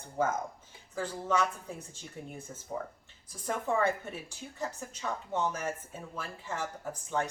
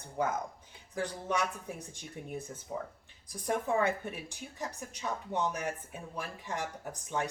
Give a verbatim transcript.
well. So there's lots of things that you can use this for. So, so far I've put in two cups of chopped walnuts and one cup of sliced